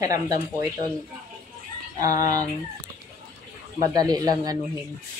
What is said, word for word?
Ramdam po ito ang um, madali lang anuhin.